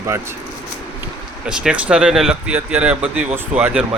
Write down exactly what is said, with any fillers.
વાત છે. ટેક્સટાઇલને લગતી અત્યારે બધી વસ્તુ હાજરમાં